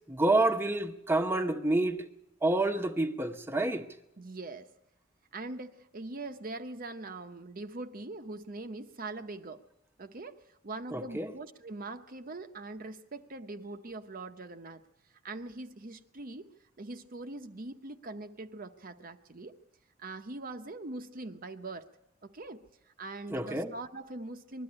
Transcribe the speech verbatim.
God will come and meet all the peoples, right? Yes. And uh, yes, there is an um, devotee whose name is Salabega. Okay. One of the Okay. most remarkable and respected devotee of Lord Jagannath. And his history, his story is deeply connected to Rath Yatra actually. Uh, he was a Muslim by birth. Okay. And the Okay. son of a Muslim